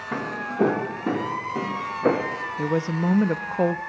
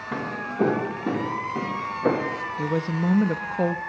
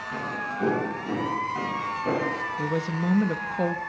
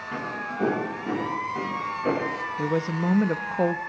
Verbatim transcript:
There was a moment of cold